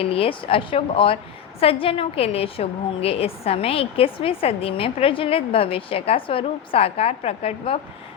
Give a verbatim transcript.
के लिए अशुभ और सज्जनों के लिए शुभ होंगे। इस समय इक्कीसवीं सदी में प्रज्वलित भविष्य का स्वरूप साकार, प्रकट व